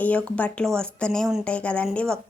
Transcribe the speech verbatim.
ఏయో ఒక బట్టలు వస్తూనే ఉంటాయి కదండి.